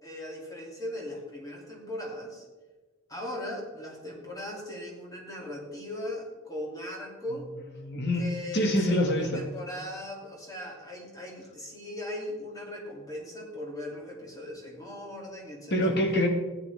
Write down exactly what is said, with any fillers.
eh, a diferencia de las primeras temporadas, ahora las temporadas tienen una narrativa con arco que sí, sí, sí, los he visto. Temporada, o sea, hay, hay, sí hay una recompensa por ver los episodios en orden, etcétera. Pero ¿qué creen?